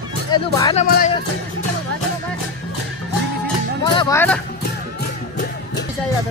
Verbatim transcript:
एलु भएन मलाई यो सिधै सिधै भएन मलाई भएन